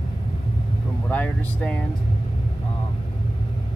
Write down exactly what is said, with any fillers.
from what I understand. Um,